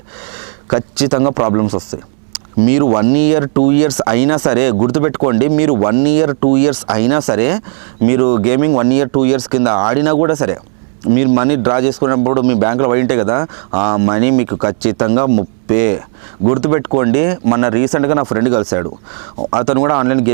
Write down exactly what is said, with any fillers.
ఖచ్చితంగా ప్రాబ్లమ్స్ వస్తాయి. మీరు వన్ ఇయర్ టూ ఇయర్స్ అయినా సరే గుర్తుపెట్టుకోండి, మీరు వన్ ఇయర్ టూ ఇయర్స్ అయినా సరే, మీరు gaming one year two years కింద ఆడినా కూడా సరే, మీరు మనీ డ్రా చేసుకున్నప్పుడు మీ బ్యాంకులో పడి ఉంటాయి కదా, ఆ మనీ మీకు ఖచ్చితంగా ముప్పే. గుర్తుపెట్టుకోండి, మన రీసెంట్గా నా ఫ్రెండ్ కలిశాడు, అతను కూడా ఆన్లైన్ గేమ్